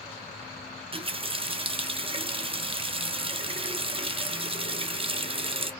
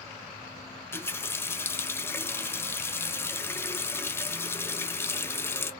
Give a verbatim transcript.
(no speech)